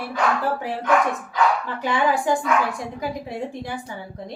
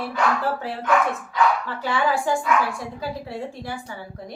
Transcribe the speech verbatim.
ఎంతో ప్రేమతో చేసి మా క్లారా అసేస్తుంది ఫ్రెండ్స్, ఎందుకంటే ఇక్కడ ఏదో తినేస్తాను అనుకుని